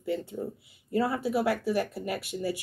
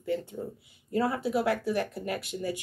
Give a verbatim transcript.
been through. You don't have to go back through that connection that